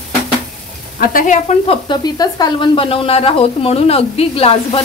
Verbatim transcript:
आता हे आपण थपथपीतच कालवण बनवणार आहोत, म्हणून अगदी ग्लासभर